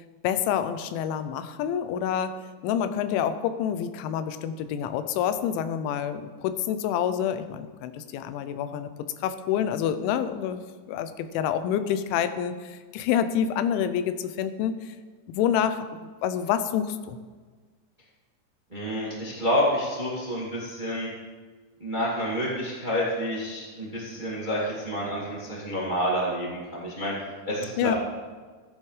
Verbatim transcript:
besser und schneller machen? Oder, ne, man könnte ja auch gucken, wie kann man bestimmte Dinge outsourcen? Sagen wir mal, Putzen zu Hause. Ich meine, du könntest dir einmal die Woche eine Putzkraft holen. Also, ne, also es gibt ja da auch Möglichkeiten, kreativ andere Wege zu finden. Wonach, also was suchst du? Hm, ich glaube, ich suche so 'n bisschen nach 'ner Möglichkeit, wie ich 'n bisschen, sage ich jetzt mal in Anführungszeichen, normaler leben kann. Ich meine, es ist klar, Ja.